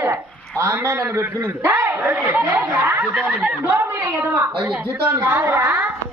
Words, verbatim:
ఆమె నన్ను పెట్టుకునింది జీతానికి